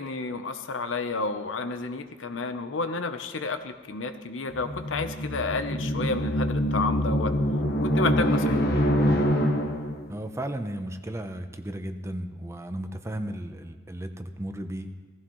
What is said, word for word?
ومأثّر عليّا وعلى ميزانيتي كمان، وهو إن أنا باشتري أكل بكميات كبيرة، وكنت عايز كده أقلل شوية من هدر الطعام دوّة، كنت محتاج نصيحتك. هو فعلًا هي مشكلة كبيرة جدًا، وأنا متفهم ال ال اللي أنت بتمُر بيه،